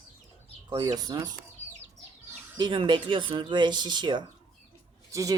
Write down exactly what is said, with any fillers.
koyuyorsunuz. Bir gün bekliyorsunuz, böyle şişiyor. Cici